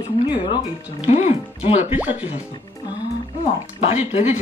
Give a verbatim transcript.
종류 여러 개 있잖아. 음, 어머 나 피스타치오 샀어. 아, 우와. 맛이 되게